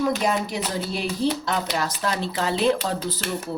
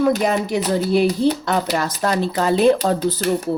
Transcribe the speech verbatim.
ज्ञान के जरिए ही आप रास्ता निकालें और दूसरों को